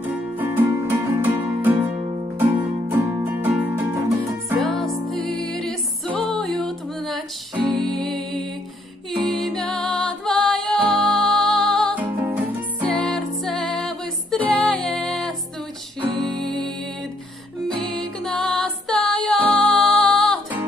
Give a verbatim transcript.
Звезды рисуют в ночи имя твое, сердце быстрее стучит, миг настает.